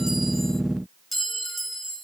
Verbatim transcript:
(no speech)